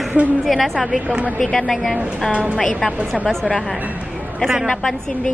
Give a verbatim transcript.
Sinasabi ko, muntikan na niyang uh, maitapon sa basurahan. Kasi Karang. napansin din